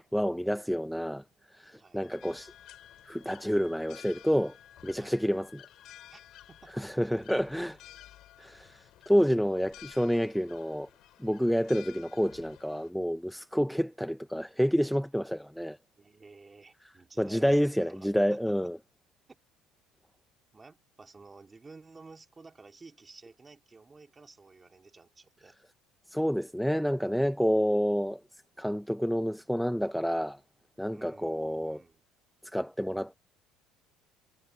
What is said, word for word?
輪を乱すような、なんかこうし、立ち振る舞いをしていると、めちゃくちゃキレますね。当時の野球少年野球の僕がやってた時のコーチなんかは、もう息子を蹴ったりとか平気でしまくってましたからね。えー、まあ、時代ですよね、時代。うん。まあやっぱその自分の息子だからひいきしちゃいけないっていう思いからそういうあれに出ちゃうんでしょうね。そうですね、なんかね、こう、監督の息子なんだから、なんかこう、使ってもらっ